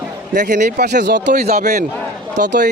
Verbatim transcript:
দেখেন এই পাশে যতই যাবেন ততই